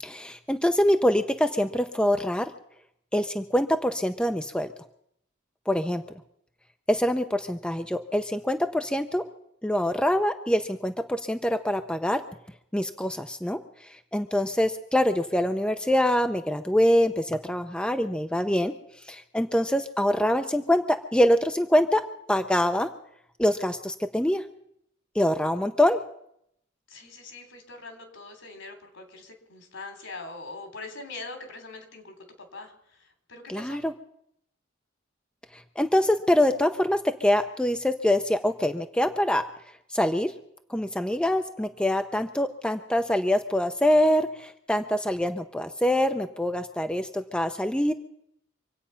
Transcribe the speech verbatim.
Entonces mi política siempre fue ahorrar el cincuenta por ciento de mi sueldo, por ejemplo. Ese era mi porcentaje. Yo el cincuenta por ciento lo ahorraba y el cincuenta por ciento era para pagar mis cosas, ¿no? Entonces, claro, yo fui a la universidad, me gradué, empecé a trabajar y me iba bien. Entonces ahorraba el cincuenta y el otro cincuenta pagaba los gastos que tenía y ahorraba un montón. Sí, sí, sí, fuiste ahorrando todo ese dinero por cualquier circunstancia o, o por ese miedo que precisamente te inculcó tu papá. ¿Pero qué pasó? Claro. Entonces, pero de todas formas te queda, tú dices, yo decía, ok, me queda para salir con mis amigas, me queda tanto, tantas salidas puedo hacer, tantas salidas no puedo hacer, me puedo gastar esto en cada salida.